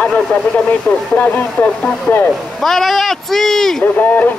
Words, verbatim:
hanno praticamente stravinto tutte. Vai ragazzi! Le gare